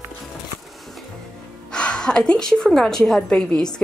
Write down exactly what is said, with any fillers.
I think she forgot she had babies.